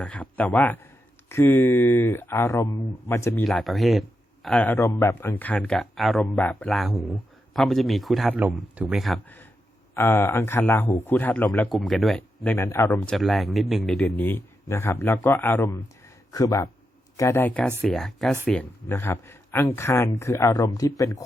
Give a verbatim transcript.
นะครับแต่ว่าคืออารมณ์มันจะมีหลายประเภทอารมณ์แบบอังคารกับอารมณ์แบบราหูเพราะมันจะมีคู่ธาตุลมถูกไหมครับอังคารราหูคู่ธาตุลมและกลุ่มกันด้วยดังนั้นอารมณ์จะแรงนิดนึงในเดือนนี้นะครับแล้วก็อารมณ์คือแบบกล้าได้กล้าเสียกล้าเสี่ยงนะครับอังคารคืออารมณ์ที่เป็น